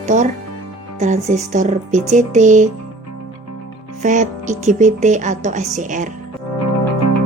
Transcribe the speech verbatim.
transistor B C D, F E T, I G B T, atau S C R.